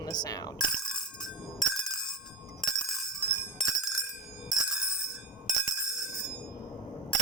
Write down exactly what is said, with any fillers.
the sound.